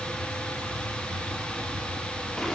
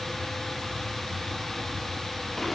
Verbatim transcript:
(no speech)